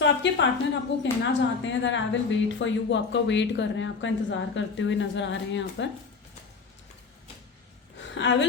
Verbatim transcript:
तो आपके पार्टनर आपको कहना चाहते हैं that I will wait for you, वो आपका वेट कर रहे हैं, आपका इंतज़ार करते हुए नज़र आ रहे हैं यहाँ पर। I will